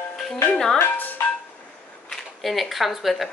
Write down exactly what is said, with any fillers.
Can you not? And it comes with a